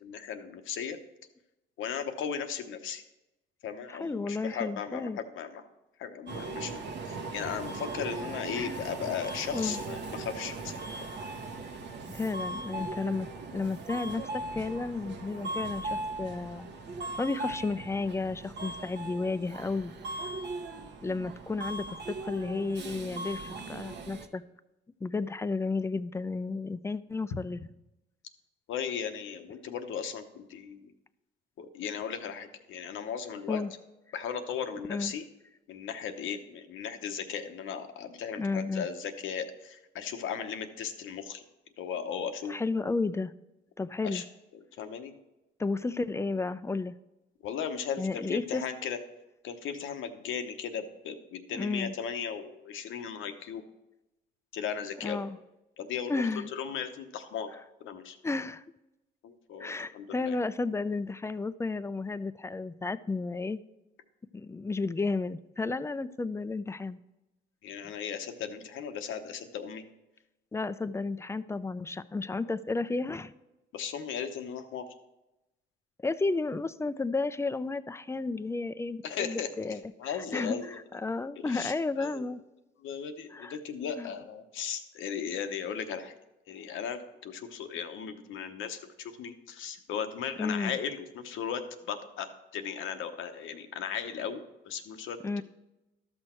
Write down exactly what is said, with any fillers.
من الناحيه النفسيه، وان انا بقوي نفسي بنفسي. فما حلو مش والله، بحب ما كان ما كويس. بحب ما ما بحب مش يعني انا بفكر ان انا ايه ابقى شخص مم. ما بخافش مثلا. فعلا انت لما لما تساعد نفسك فعلا انت تبقى فعلا شخص ما بيخافش من حاجة، شخص مستعد يواجه قوي. لما تكون عندك الثقة اللي هي بيرفكت في نفسك، بجد حاجة جميلة جدا ان الانسان يوصل ليها. والله يعني وانت برضو اصلا كنت، يعني اقول لك على حاجه، يعني انا معظم قول. الوقت بحاول اطور من مم. نفسي من ناحيه ايه، من ناحيه الذكاء، ان انا امتحن امتحانات ذ- مم. الذكاء، اشوف اعمل ليميت تيست لمخي اللي هو اه اشوف حلو قوي ده. طب حلو. أش... فاهماني. طب وصلت لإيه بقى؟ قولي. والله مش عارف، يعني كان في لقيت تيست. امتحان كده، كان في امتحان مجاني كده ب- بيداني امم. مية وتمانية وعشرين اي كيو. قلت له انا ذكي اهو. اه. فدي اول ما رحت قلت لهم يا ريتني انت حمار. قلت لها ماشي. فالحمد لا لله. لا اصدق الامتحان. بص هي الامهات بتح... ساعات ما ايه، مش بتجامل، فلا لا لا تصدق الامتحان. يعني انا ايه، اصدق الامتحان ولا ساعد اصدق امي؟ لا اصدق الامتحان طبعا. مش ع- مش عملت اسئله فيها. بس امي قالت ان انا حمار. يا سيدي بص ما تصدقش، هي الامهات احيانا اللي هي ايه بتحب ت... هزر هزر. اه ايوه فاهمه. يعني لكن لا، يعني يعني اقول لك على حاجه، يعني انا كنت بشوف صو- يعني امي بت- من الناس اللي بتشوفني هو دماغ انا امم. عاقل، وفي نفس الوقت ببقى يعني انا لو يعني انا عاقل قوي، بس في نفس الوقت